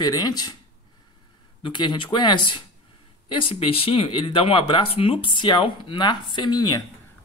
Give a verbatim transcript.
diferente do que a gente conhece. Esse peixinho, ele dá um abraço nupcial na fêmea.